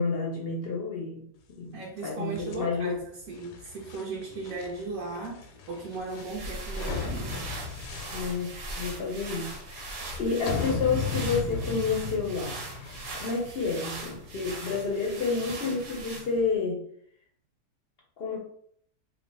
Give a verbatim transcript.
andar de metrô e, e é, principalmente um locais, mais... assim, se for gente que já é de lá, ou que mora um bom tempo no lugar. E as pessoas que você conheceu lá, como é que é? Porque o brasileiro tem muito isso de ser, como